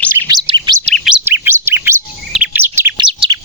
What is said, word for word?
(no speech)